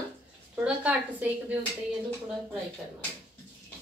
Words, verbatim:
थोड़ा घट सेक दे उत्ते ही इहनूं थोड़ा फ्राई करना है।